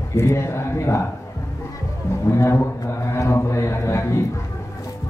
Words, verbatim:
Kebiasaan kita menyambut belakangan mempelai laki-laki